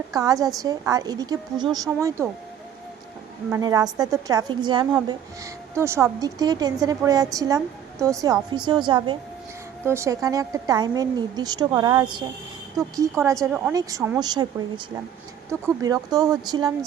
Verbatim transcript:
কাজ আছে, আর এদিকে পুজোর সময় তো মানে রাস্তায় তো ট্রাফিক জ্যাম হবে, তো সব দিক থেকে টেনশনে পড়ে যাচ্ছিলাম। তো সে অফিসেও যাবে, তো সেখানে একটা টাইমের নির্দিষ্ট করা আছে, তো কি করা যাবে, অনেক সমস্যায় পড়ে গেছিলাম। তো খুব বিরক্তও হচ্ছিলাম